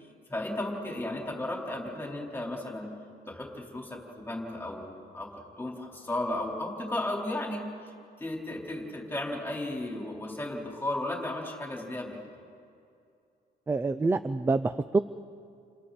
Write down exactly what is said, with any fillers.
فأنت ممكن يعني أنت جرّبت قبل كده إن أنت مثلًا تحُط فلوسك في بنك أو أو تحطّهم في حصّالة أو أو تج أو يعني ت ت ت ت تعمل أي و وسائل ادّخار والّا أنت ما عملتش حاجة زي دي قبل كده؟ آآ لأ ب باحطهم